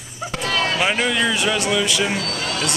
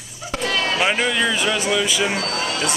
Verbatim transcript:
My New Year's resolution is